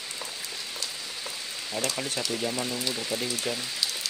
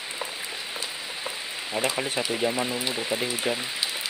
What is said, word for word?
Ada kali satu jaman nunggu dari tadi hujan.